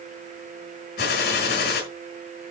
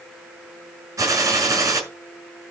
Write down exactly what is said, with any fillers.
(no speech)